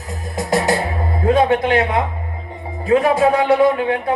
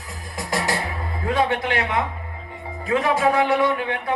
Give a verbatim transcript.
యూదా బెత్లెహేమా, యూదా ప్రధానులలో నువ్వెంత